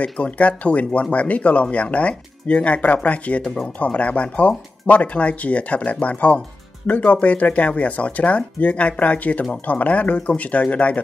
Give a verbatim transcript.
กลกัดทูอินวันแบบนี้ก็ลองอย่างได้ยังไอปราบราเจียตำรวจธรรมดาบานพ้องบอดคลายเจียแท็บเล็ตบานพ้องโดยตัวเปตรการเวียสอจรายังไอปราเจียตำรวจธรรมดาโดยคอมพิวเตอร์อยู่ได้